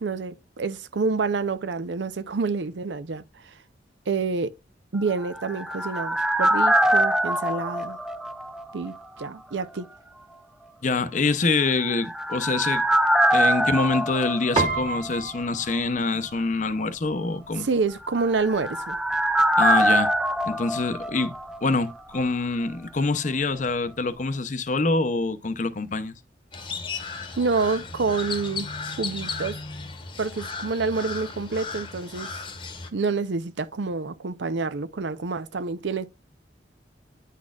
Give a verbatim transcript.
No sé, es como un banano grande, no sé cómo le dicen allá. Eh, Viene también cocinado súper rico, ensalada y ya. ¿Y a ti? Ya, ese, o sea, ese, ¿en qué momento del día se come? O sea, ¿es una cena, es un almuerzo o cómo? Sí, es como un almuerzo. Ah, ya. Entonces, y bueno, ¿con- ¿cómo sería? O sea, ¿te lo comes así solo o con qué lo acompañas? No con juguitos, porque es como un almuerzo muy completo, entonces no necesita como acompañarlo con algo más. También tiene